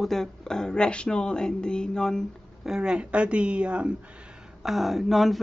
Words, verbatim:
the uh, rational and the non uh, uh, the um, uh, non